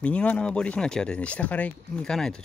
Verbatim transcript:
右側の上り石垣はですね、下から行かないと